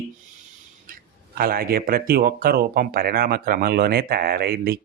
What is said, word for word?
అలాగే ప్రతి ఒక్క రూపం పరిణామ క్రమంలోనే తయారైంది.